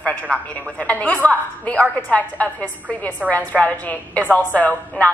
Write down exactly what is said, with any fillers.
French are not meeting with him. And the, who's left? The architect of his previous Iran strategy is also not